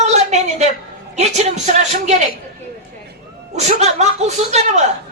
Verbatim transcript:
Beni de geçirim sırasım gerek. Uşuğa makulsuzları mı?